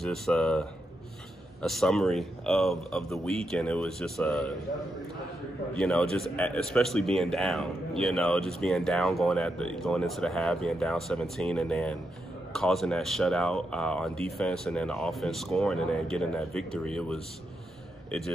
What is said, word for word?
Just a, a summary of, of the week, and it was just a, you know, just especially being down, you know, just being down going at the going into the half, being down seventeen, and then causing that shutout uh, on defense, and then the offense scoring, and then getting that victory. It was, it just.